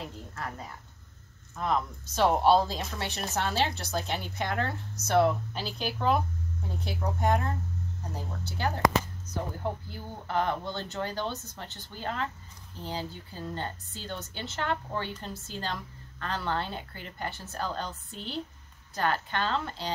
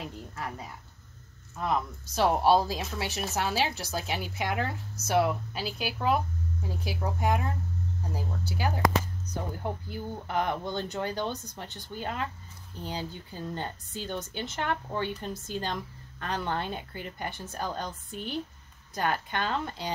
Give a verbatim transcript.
on that. Um, so all of the information is on there, just like any pattern. So any cake roll, any cake roll pattern, and they work together. So we hope you uh, will enjoy those as much as we are. And you can uh, see those in shop, or you can see them online at creative passions L L C dot com. And